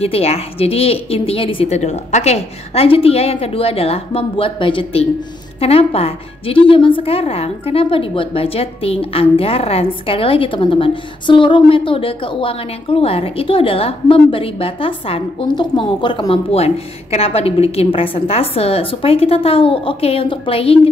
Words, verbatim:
Gitu ya. Jadi intinya di situ dulu. Oke, lanjut ya. Yang kedua adalah membuat budgeting. Kenapa? Jadi zaman sekarang kenapa dibuat budgeting, anggaran? Sekali lagi teman-teman, seluruh metode keuangan yang keluar itu adalah memberi batasan untuk mengukur kemampuan. Kenapa dibikin presentase? Supaya kita tahu, oke okay, untuk playing